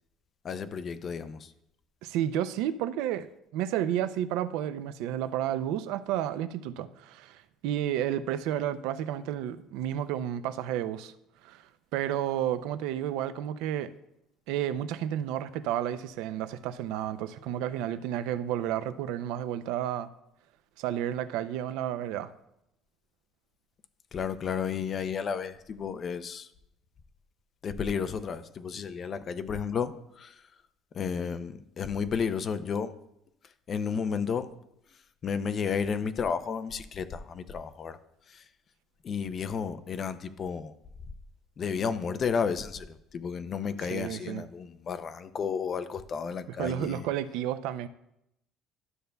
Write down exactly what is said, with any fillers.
a ese proyecto, digamos. Sí, yo sí, porque me servía así para poder irme así desde la parada del bus hasta el instituto. Y el precio era básicamente el mismo que un pasaje de bus. Pero, como te digo, igual como que eh, mucha gente no respetaba la bicicenda, se estacionaba, entonces como que al final yo tenía que volver a recurrir más de vuelta a salir en la calle o en la vereda. Claro, claro, y ahí a la vez, tipo, es, es peligroso otra vez. Tipo, si salía a la calle, por ejemplo, eh, es muy peligroso. Yo, en un momento, me, me llegué a ir en mi trabajo en bicicleta, a mi trabajo, ¿verdad? Y viejo, era tipo de vida o muerte, era a veces, en serio. Tipo, que no me caiga Sí, así en sí. algún barranco o al costado de la Después los, los calle. colectivos también.